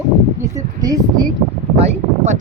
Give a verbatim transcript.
तीस feet by